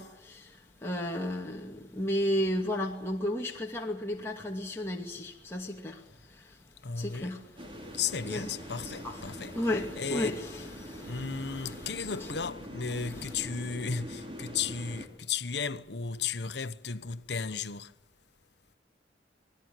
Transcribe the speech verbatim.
Euh, mais voilà, donc oui, je préfère le, les plats traditionnels ici, ça c'est clair. C'est oui. clair. C'est bien, c'est parfait, parfait. Ouais, Et ouais. Hum, quel est le plat euh, que, tu, que, tu, que tu aimes ou tu rêves de goûter un jour?